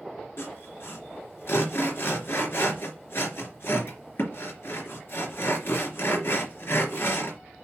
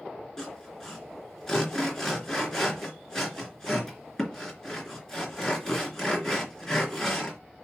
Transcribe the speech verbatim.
(no speech)